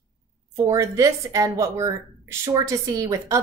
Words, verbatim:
For this and what we're sure to see with other